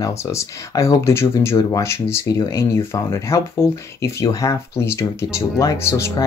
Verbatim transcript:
analysis. I hope that you've enjoyed watching this video and you found it helpful. If you have, please don't forget to like, subscribe,